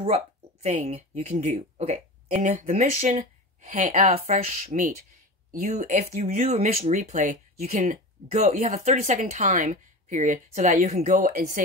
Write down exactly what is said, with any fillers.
corrupt thing you can do. Okay, in the mission, uh, fresh meat, you, if you do a mission replay, you can go, you have a thirty second time period, so that you can go and say